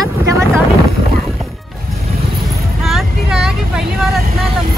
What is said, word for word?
हाथ पिराया कि पहली बार इतना लंबा